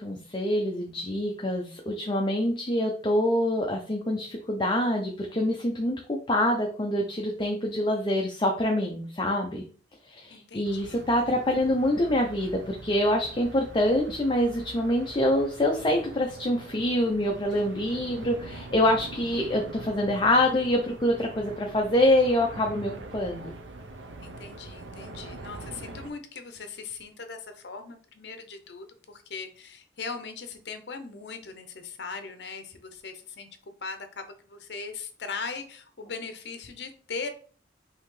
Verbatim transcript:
conselhos e dicas. Ultimamente eu tô, assim, com dificuldade, porque eu me sinto muito culpada quando eu tiro tempo de lazer só pra mim, sabe? E isso Entendi. tá atrapalhando muito minha vida, porque eu acho que é importante, mas ultimamente eu, se eu sento pra assistir um filme ou pra ler um livro, eu acho que eu tô fazendo errado e eu procuro outra coisa pra fazer e eu acabo me ocupando. Entendi, entendi. Nossa, sinto muito que você se sinta dessa forma, primeiro de tudo, porque realmente esse tempo é muito necessário, né? E se você se sente culpada, acaba que você extrai o benefício de ter